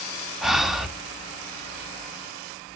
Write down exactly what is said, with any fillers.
(no speech)